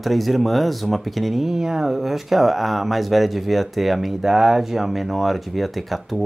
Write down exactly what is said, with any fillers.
Três irmãs, uma pequenininha, eu acho que a, a mais velha devia ter a minha idade, a menor devia ter quatorze.